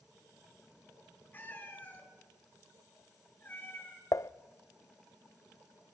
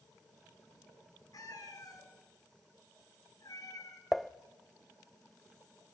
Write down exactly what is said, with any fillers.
(no speech)